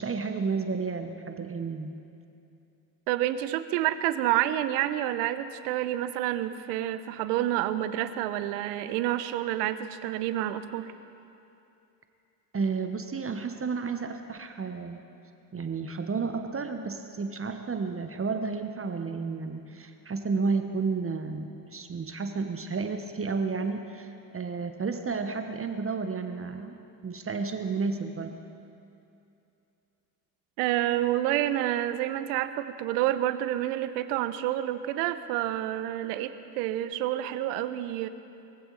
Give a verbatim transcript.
مش أي حاجة مناسبة ليّا لحد الآن يعني. طب أنتِ شُفتِ مركز معيّن يعني والّا عايزة تشتغلي مثلًا في في حضانة أو مدرسة والّا إيه نوع الشغل اللي عايزة تشتغليه مع الأطفال؟ آآ بُصّي، أنا حاسة إن أنا عايزة أفتح آه، يعني حضانة أكتر، بس مش عارفة ال الحوار ده هينفع والّا إيه يعني، حاسة إن هو هيكون آه، مش مش حاسة مش هالاقي نفسي فيه أوي يعني، آآ فلسه لحد الآن بادوّر يعني أنا مش لاقية شغل مناسب برضه. آآ والله أنا زي ما أنتِ عارفة كنت بادوّر برضه اليومين اللي فاتوا عن شغل وكده، فلقيت شغل حلو أوي